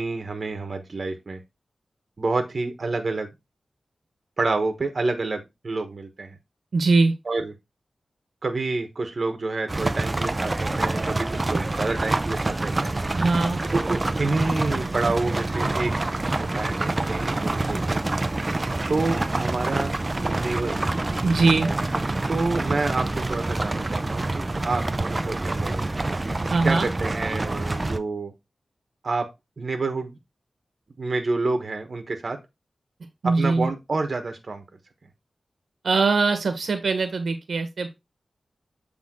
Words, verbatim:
हमें हमारी लाइफ में बहुत ही अलग-अलग पड़ावों पे अलग-अलग लोग मिलते हैं जी। और कभी कुछ लोग जो है थोड़े टाइम के लिए साथ रहते हैं, कभी कुछ लोग ज़्यादा टाइम के लिए साथ रहते हैं। हाँ, तो इन्हीं पड़ावों में से एक होता है कहीं न कहीं स्कूल का। तो हमारा जीवन जी। तो मैं आपसे थोड़ा-सा जानना चाहता हूँ कि आप ऑन अ पर्सनल लेवल हाँ, क्या हाँ। करते हैं जो आप नेबरहुड में जो लोग हैं उनके साथ अपना जी। बॉन्ड और ज़्यादा स्ट्रॉन्ग कर सकें? अ, सबसे पहले तो देखिए ऐसे